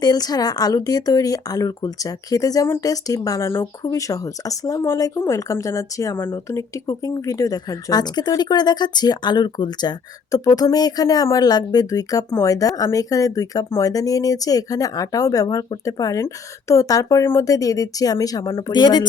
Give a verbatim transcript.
তেল ছাড়া আলু দিয়ে তৈরি আলুর কুলচা খেতে যেমন টেস্টি বানানো খুবই সহজ। আসসালামু আলাইকুম, ওয়েলকাম জানাচ্ছি আমার নতুন একটি কুকিং ভিডিও দেখার জন্য। আজকে তৈরি করে দেখাচ্ছি আলুর কুলচা। তো প্রথমে এখানে আমার লাগবে দুই কাপ ময়দা। আমি এখানে দুই কাপ ময়দা নিয়ে নিয়েছি, এখানে আটাও ব্যবহার করতে পারেন। তো তারপরের মধ্যে দিয়ে দিচ্ছি আমি সামান্য পরিমাণ